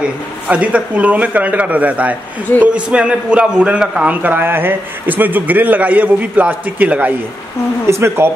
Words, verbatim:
अधिकतर कूलरों में करंट का डर रहता है, तो इसमें हमने पूरा वुडन का काम कराया है। इसमें जो ग्रिल लगाई है वो भी प्लास्टिक की लगाई है। इसमें कॉपर